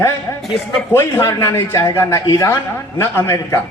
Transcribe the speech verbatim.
है कि इसमें कोई हारना नहीं चाहेगा, ना ईरान ना अमेरिका।